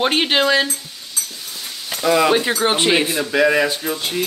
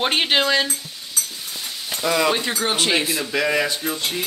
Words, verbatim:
What are you doing uh, with your grilled I'm cheese? I'm making a badass grilled cheese.